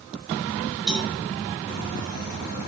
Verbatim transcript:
(no speech)